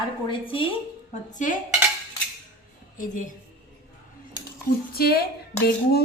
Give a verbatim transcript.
আর করেছি হচ্ছে এই যে উচ্ছে বেগুন